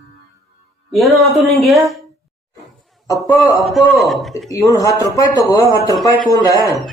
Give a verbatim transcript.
ಏನಾಯ್ತು ನಿಂಗೆ? ಅಪ್ಪ ಅಪ್ಪ ಇವನ್ ಹತ್ತು ರೂಪಾಯಿ ತಗೋ, ಹತ್ತು ರೂಪಾಯಿ ತಗೊಂಡ